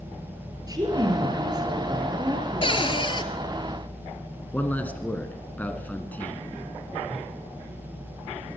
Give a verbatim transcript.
One last word about Fantine.